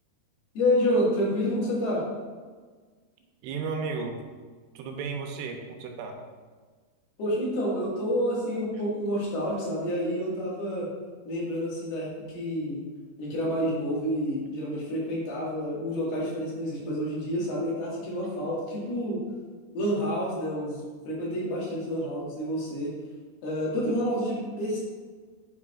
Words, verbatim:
E aí, Jonathan, tranquilo? Como você tá? E aí, meu amigo, tudo bem e você? Como você tá? Poxa, então, eu tô, assim, um pouco nostálgico, sabe? E aí eu tava lembrando, assim, da época que a gente era mais novo e geralmente frequentava uns locais diferentes que não existem mais hoje em dia, sabe? Aí tava sentindo uma falta, tipo Lan House, né? Uns... Frequentei bastante Lan Houses e você. Uh, tanto Lan House de besteira